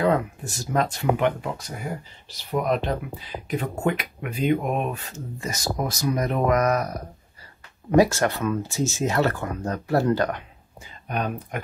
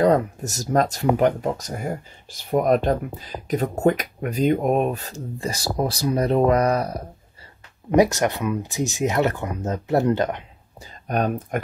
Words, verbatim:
Everyone, this is Matt from Bite the Boxer here. Just thought I'd um, give a quick review of this awesome little uh, mixer from T C Helicon, the blender. Um, I